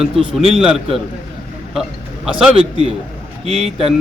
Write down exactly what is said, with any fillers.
परंतु सुनील नारकर हा असा व्यक्ती आहे की त्यांना